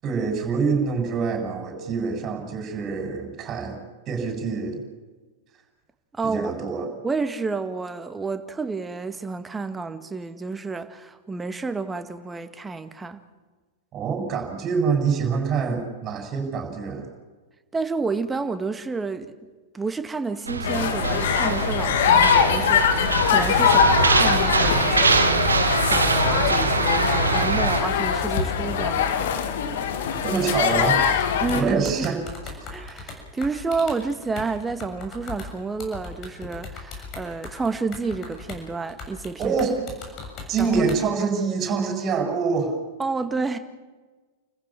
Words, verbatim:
对，除了运动之外吧，我基本上就是看电视剧比哦，较我多。我也是，我我特别喜欢看港剧，就是我没事儿的话就会看一看。哦，港剧吗？你喜欢看哪些港剧啊？但是我一般我都是不是看的新片子，我是看的是老片子，就是可能是小时候看那些什么，呃，九十年代末二十一世纪初这样的片子。这么巧吗？我也是。比如说，我之前还在小红书上重温了，就是呃《创世纪》这个片段一些片段，哦，然后经典《创世纪一》《创世纪二》哦，哦对，